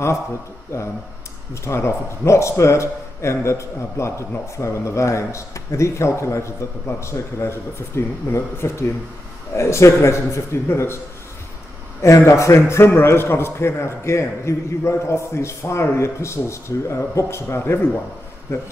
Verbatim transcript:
after it um, was tied off, it did not spurt, and that uh, blood did not flow in the veins. And he calculated that the blood circulated at fifteen minutes, fifteen, uh, circulated in fifteen minutes. And our friend Primrose got his pen out again. He, he wrote off these fiery epistles to uh, books about everyone, that